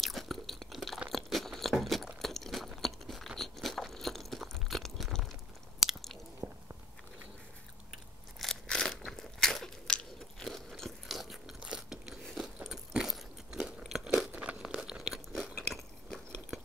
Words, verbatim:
(no speech)